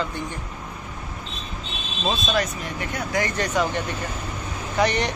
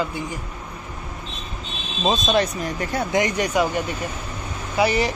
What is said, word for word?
कर देंगे। बहुत सारा इसमें देखें दही जैसा हो गया, देखें का ये